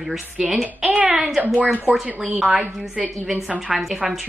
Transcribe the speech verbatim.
your skin. And more importantly, I use it even sometimes if I'm too